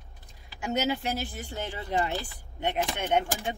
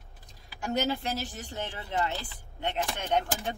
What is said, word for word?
I'm gonna finish this later, guys. Like I said, I'm on the